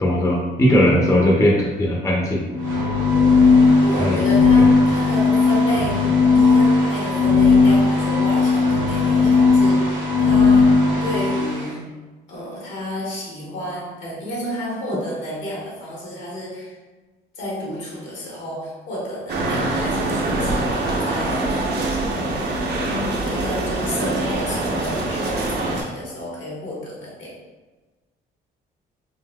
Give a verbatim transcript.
怎么说？一个人的时候就变得很安静。我觉得它它的分类，它还有分类应该不是外向的内向，是他对于呃他喜欢呃应该说他获得能量的方式，他是在独处的时候获得能量，还是说是在跟就是社交的时候，跟别人在一起的时候可以获得能量？